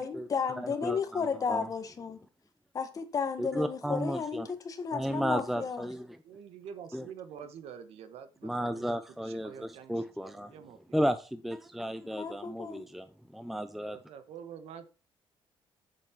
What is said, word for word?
این دنده نمیخوره دعواشون. وقتی دنده نمیخوره یعنی که توشون حتما مافیا. این دیگه بستگی به بازی داره دیگه. بعد معذرت خواهی ازش بکنم. ببخشید بهت رأی دادم موبیل جان. من معذرت. من